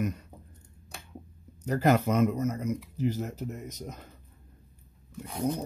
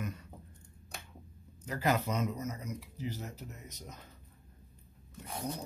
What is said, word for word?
they're kind of fun, but we're not going to use that today. So one more.